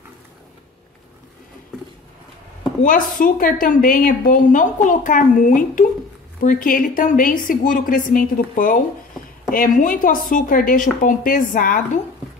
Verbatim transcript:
O açúcar também é bom não colocar muito, porque ele também segura o crescimento do pão. É, muito açúcar deixa o pão pesado.